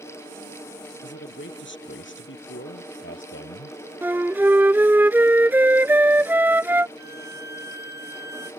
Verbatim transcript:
Is it a great disgrace to be poor? Asked Diamond.